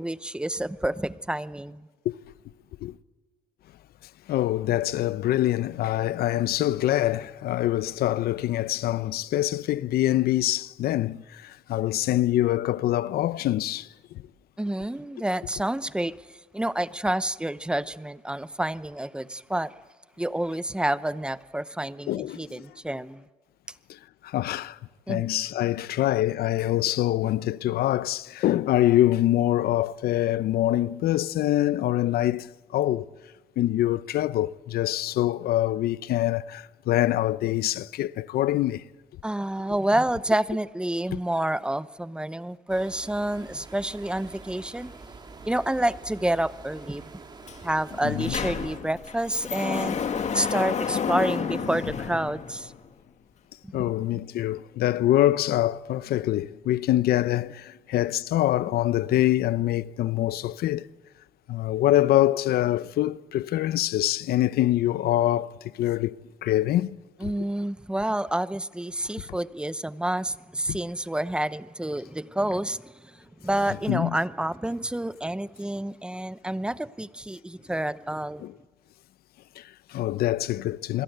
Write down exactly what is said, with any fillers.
which is a perfect timing. Oh, that's uh, brilliant. I, I am so glad. I will start looking at some specific B and Bs then. I will send you a couple of options. Mm-hmm, that sounds great. You know, I trust your judgment on finding a good spot. You always have a knack for finding a hidden gem. Ah, thanks. I try. I also wanted to ask, are you more of a morning person or a night owl when you travel? Just so uh, we can plan our days ac- accordingly. Uh, well, definitely more of a morning person, especially on vacation. You know, I like to get up early, have a leisurely breakfast, and start exploring before the crowds. Oh, me too. That works out perfectly. We can get a head start on the day and make the most of it. Uh, what about uh, food preferences? Anything you are particularly craving? Mm, well, obviously, seafood is a must since we're heading to the coast. But, you know, I'm open to anything and I'm not a picky eater at all. Oh, that's a good to know.